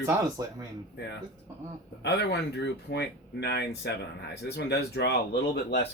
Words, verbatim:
It's honestly, I mean... Yeah. The other one drew point nine seven on high, so this one does draw a little bit less